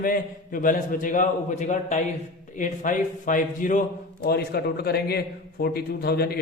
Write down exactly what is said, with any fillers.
में जो बैलेंस बचेगा वो बचेगा एट फाइव फाइव जीरो और इसका टोटल करेंगे फोर्टी टू थाउजेंड